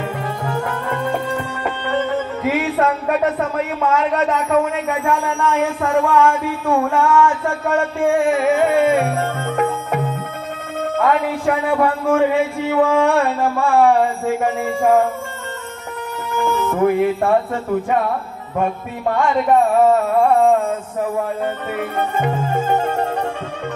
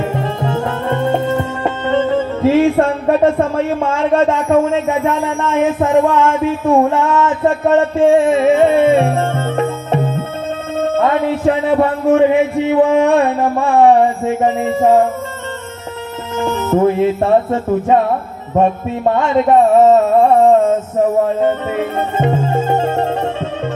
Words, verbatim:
की संकट समयी मार्ग दाखवणे गजानना हे सर्व आधी तुलाच कळते आणि क्षणभंगुर हे जीवन माझे गणेशा तू येताच तुझ्या भक्ती मार्गास वळते।